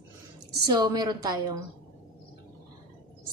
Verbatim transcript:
So, meron tayong